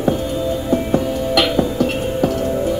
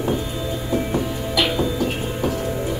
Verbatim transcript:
(no speech)